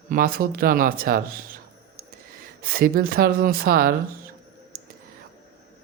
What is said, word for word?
Masud Rana sir. Civil surgeon sir